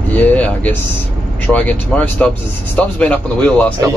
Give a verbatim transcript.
yeah, I guess try again tomorrow. Stubbs has, Stubbs has been up on the wheel the last couple